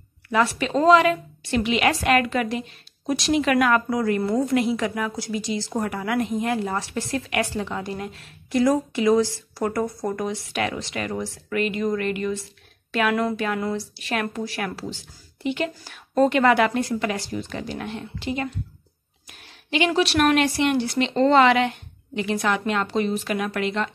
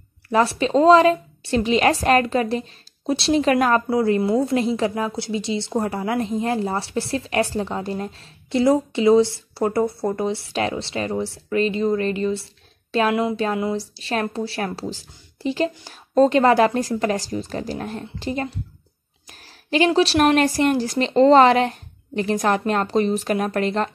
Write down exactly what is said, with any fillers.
Last पे ओ आ रहा है, सिंपली एस ऐड कर दें। कुछ नहीं करना, आपको रिमूव नहीं करना, कुछ भी चीज़ को हटाना नहीं है, लास्ट पे सिर्फ एस लगा देना है। Kilo kilos, photo photos, stereo स्टेरोज, radio radios, piano pianos, shampoo shampoos. ठीक है, ओ के बाद आपने सिंपल एस यूज़ कर देना है। ठीक है, लेकिन कुछ नाउन ऐसे हैं जिसमें ओ आ रहा है लेकिन साथ में आपको यूज़ करना पड़ेगा